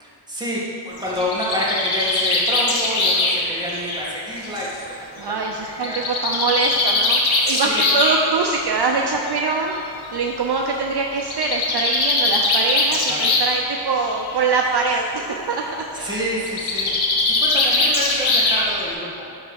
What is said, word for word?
Sí, pues cuando una pareja quería irse pronto y otros se querían ir a seguirla, etcétera. Ay, esa gente pues tan molesta, ¿no? Y más que todo tú, si quedas de chaperón, lo incómodo que tendría que ser estar ahí viendo las parejas y estar ahí tipo con la pared. Sí, sí, sí. Y pues también debe ser dejado del grupo.